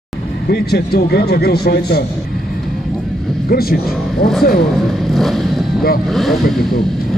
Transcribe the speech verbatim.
Wyjdźcie w dół, wyjdźcie w dół, słuchajcie. Grsić. On celo. Da, opet je tu.